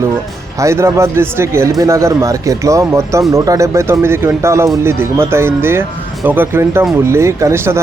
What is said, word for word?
Hyderabad district LB Nagar మార్కెట్లో మొత్తం నూట డెబ్బై తొమ్మిది క్వింటాల ఉల్లి దిగుమతి అయింది. ఒక క్వింటం ఉల్లి కనిష్ట